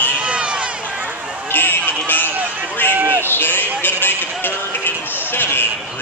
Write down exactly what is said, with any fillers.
Gain of about three will save. Going to make it third and seven.